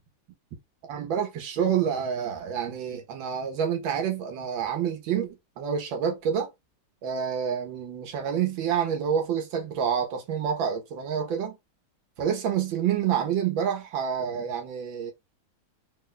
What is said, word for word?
امبارح في الشغل آه، يعني انا زي ما انت عارف انا عامل تيم انا والشباب كده. آه، شغالين فيه يعني اللي هو فول ستاك بتوع تصميم مواقع الكترونيه وكده. فلسه مستلمين من عميل امبارح آه، يعني